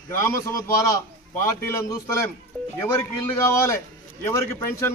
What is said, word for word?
గ్రామ సభ ద్వారా పార్టీలను చూస్తలేం. ఎవరికి ఇల్లు కావాలి, ఎవరికి పెన్షన్